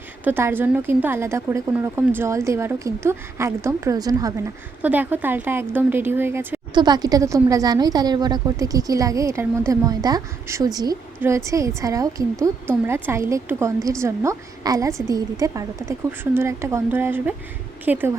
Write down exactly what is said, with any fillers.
তো তার জন্য কিন্তু আলাদা করে কোনো রকম জল দেওয়ারও কিন্তু একদম প্রয়োজন হবে না। তো দেখো তালটা একদম রেডি হয়ে গেছে। তো বাকিটা তো তোমরা জানোই তালের বড়া করতে কি কি লাগে। এটার মধ্যে ময়দা, সুজি রয়েছে, এছাড়াও কিন্তু তোমরা চাইলে একটু গন্ধের জন্য এলাচ দিয়ে দিতে পারো, তাতে খুব সুন্দর একটা গন্ধ আসবে, খেতেও